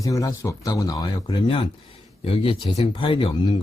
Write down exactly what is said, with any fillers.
재생을 할 수 없다고 나와요. 그러면 여기에 재생 파일이 없는